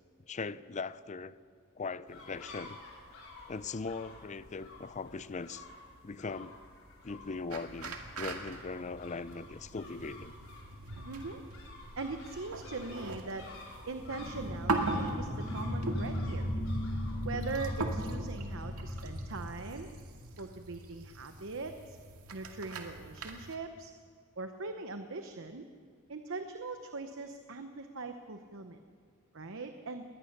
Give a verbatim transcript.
shared laughter, quiet reflection, and small creative accomplishments become deeply rewarding when internal alignment is cultivated. Mhm. And it seems to me that intentionality is the common thread here. Whether it's choosing how to spend time, cultivating habits, nurturing relationships, or framing ambition, intentional choices amplify fulfillment, right? And